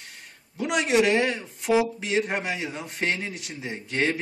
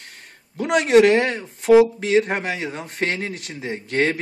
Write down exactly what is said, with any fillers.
Buna göre F O K bir hemen yazalım. F'nin içinde G bir.